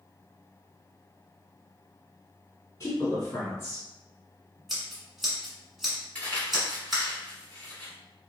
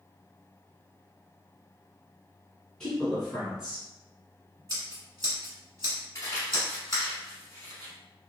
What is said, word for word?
People of France.